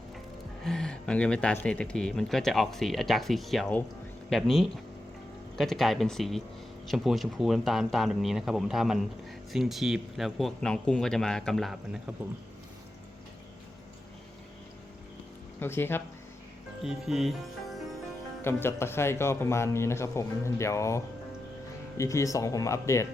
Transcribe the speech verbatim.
มันก็ไม่ตาสนิทสักทีมันก็จะออกสีจากสีเขียวแบบนี้ก็จะกลายเป็นสีชมพูชมพูน้ำตาลน้ำตาลแบบนี้นะครับผมถ้ามันสิ้นชีพแล้วพวกน้องกุ้งก็จะมากำราบมันนะครับผมโอเคครับ อี พี กำจัดตะไคร่ก็ประมาณนี้นะครับผมเดี๋ยว อี พี สองผมอัปเดต